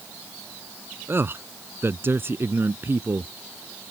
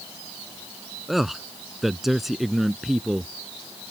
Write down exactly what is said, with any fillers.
Ugh, the dirty, ignorant people.